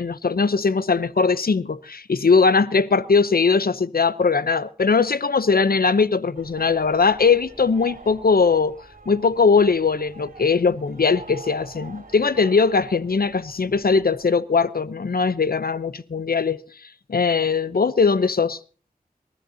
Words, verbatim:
En los torneos hacemos al mejor de cinco, y si vos ganás tres partidos seguidos ya se te da por ganado. Pero no sé cómo será en el ámbito profesional, la verdad. He visto muy poco, muy poco voleibol en lo que es los mundiales que se hacen. Tengo entendido que Argentina casi siempre sale tercero o cuarto, no, no es de ganar muchos mundiales. Eh, ¿vos de dónde sos?